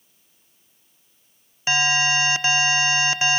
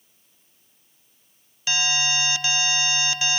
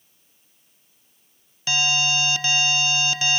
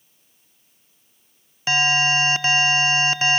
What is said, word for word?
(no speech)